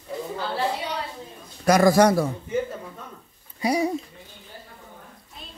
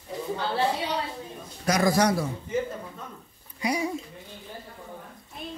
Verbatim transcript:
Están rozando. ¿Eh?